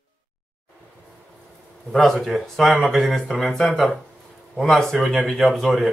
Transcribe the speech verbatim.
Здравствуйте, с вами магазин Инструмент Центр. У нас сегодня в видеообзоре